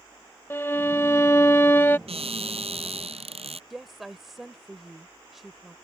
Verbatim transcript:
Yes, I sent for you, she prompted.